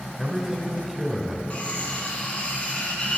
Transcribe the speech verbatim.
Everything in the cure.